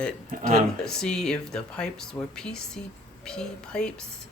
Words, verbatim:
to um, see if the pipes were P C P pipes